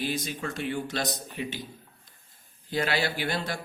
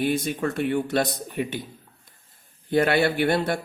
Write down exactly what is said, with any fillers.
is equal to u plus at. Here I have given the